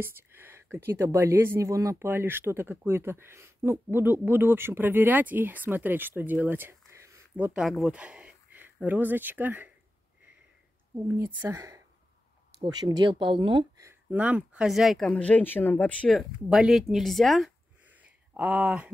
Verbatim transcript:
какие-то болезни его напали, что-то какое-то. Ну, буду, буду, в общем, проверять и смотреть, что делать. Вот так вот. Розочка. Умница. В общем, дел полно. Нам, хозяйкам, женщинам, вообще болеть нельзя. А